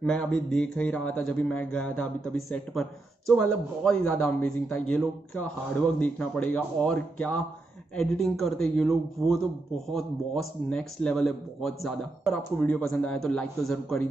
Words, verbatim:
मैं अभी देख ही रहा था जब भी मैं गया था अभी तभी सेट पर, तो मतलब बहुत ही ज़्यादा अमेजिंग था। ये लोग का हार्डवर्क देखना पड़ेगा और क्या एडिटिंग करते ये लोग, वो तो बहुत बॉस नेक्स्ट लेवल है, बहुत ज़्यादा। अगर आपको वीडियो पसंद आया तो लाइक तो ज़रूर करिए।